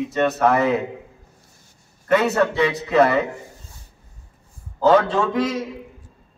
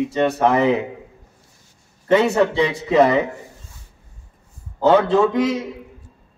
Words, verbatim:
teachers आए, कई subjects के आए, और जो भी